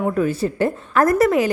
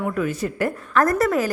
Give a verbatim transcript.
അങ്ങോട്ട് ഒഴിച്ചിട്ട് അതിൻ്റെ മേലെ